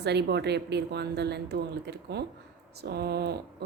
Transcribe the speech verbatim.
சரி பார்டர் எப்படி இருக்கும் அந்த லென்த்து உங்களுக்கு இருக்கும். ஸோ